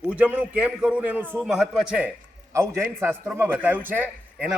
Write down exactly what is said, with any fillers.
ઉજવણું કેમ કરવું ને એનું શું મહત્વ છે આવું જૈન શાસ્ત્રોમાં બતાવ્યું છે. એના